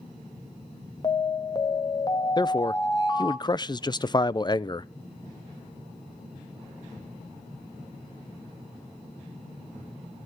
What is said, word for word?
Therefore, he would crush his justifiable anger.